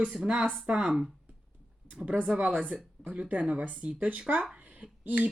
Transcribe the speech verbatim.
Ось в нас там образувалась глютенова сіточка, і